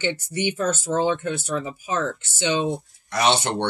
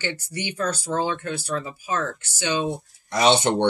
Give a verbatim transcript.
it's the first roller coaster in the park. So I also worry